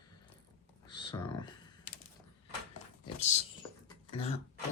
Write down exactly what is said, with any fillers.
So it's not